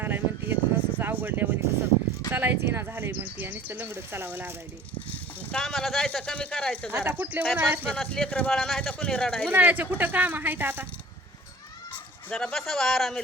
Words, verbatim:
झालाय म्हणती, एक असंच अवघडल्यावर कसं चालायची ना झाले म्हणती आणि नुसतं लंगडत चालावं लागायले. कामाला जायचं कमी करायचं. आता कुठले उन्हाळ्याचे लेकरं बाळा नाही तर कुणी रडायचं. उन्हाळ्याचे कुठं काम आहेत आता. जरा बसावं आरामी.